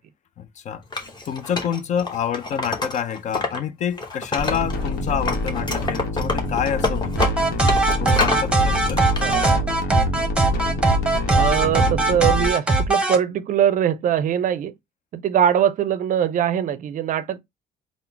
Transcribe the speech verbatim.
अच्छा. तुमचं कोणचं आवडतं नाटक आहे का? आणि ते कशाला तुमचं आवडतं नाटक आहे? त्याच्यामध्ये काय असं होतं? अ, तसं मी असं कुठलं पर्टिक्युलर ह्याचं हे नाहीये. तर ते गाढवाचं लग्न जे आहे ना, की जे नाटक